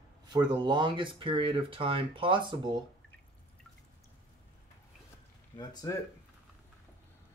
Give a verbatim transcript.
for the longest period of time possible. That's it.